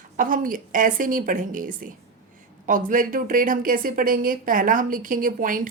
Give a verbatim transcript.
अब हम ऐसे नहीं पढ़ेंगे इसे, ऑक्सिलरी टू ट्रेड हम कैसे पढ़ेंगे, पहला हम लिखेंगे पॉइंट